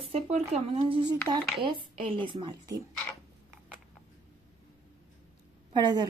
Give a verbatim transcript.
Este porque vamos a necesitar es el esmalte para hacer